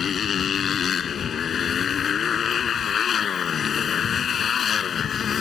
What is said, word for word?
(no speech)